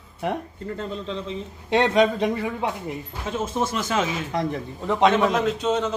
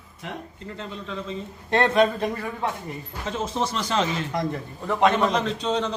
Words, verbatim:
ਹੈ ਕਿੰਨੇ ਟਾਈਮ ਪਹਿਲਾਂ ਟਾਇਲਾਂ ਪਾਈਆਂ? ਇਹ ਫਿਰ ਜੰਗਲੀ ਸ਼ੋਰ ਵੀ ਪਾ ਕੇ ਗਏ। ਅੱਛਾ ਉਸ ਤੋਂ ਬਾਅਦ ਸਮੱਸਿਆ ਆ ਗਈ ਹੈ। ਹਾਂਜੀ ਹਾਂਜੀ ਉਦੋਂ ਪਾਣੀ ਮਤਲਬ ਨੀਚੋਂ ਇਹਨਾਂ ਦਾ